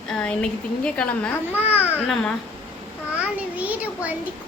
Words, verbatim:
இன்னைக்கு திங்கக்கிழமை. என்னம்மா? நான் வீட்டுக்கு வந்து